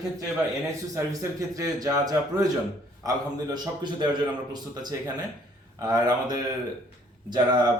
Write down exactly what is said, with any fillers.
ক্ষেত্রে বা এনএসইউ সার্ভিসের ক্ষেত্রে যা যা প্রয়োজন আলহামদুলিল্লাহ সবকিছু দেওয়ার জন্য আমরা প্রস্তুত আছি এখানে। আর আমাদের যারা